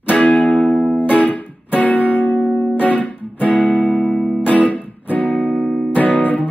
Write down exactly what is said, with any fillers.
(no speech)